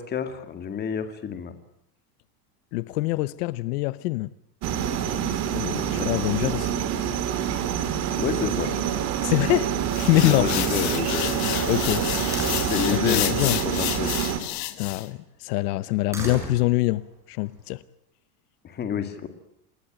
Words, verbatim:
Oscar du meilleur film. Le premier Oscar du meilleur film. Je dirais Avengers. Ouais, c'est ça. C'est vrai? Mais non. Ok. C'est léger, non. Ah ouais. Ça a l'air- ça m'a l'air bien plus ennuyant, j'ai envie de dire. Oui.